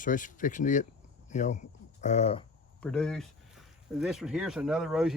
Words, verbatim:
So it's fixing to get, you know, uh, produced. This one here's another rosy